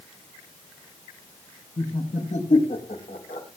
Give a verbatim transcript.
(no speech)